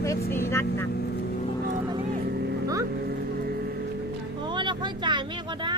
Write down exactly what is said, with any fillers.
เอฟซีนัดนะอ๋อแล้วค่อยจ่ายแม่ก็ได้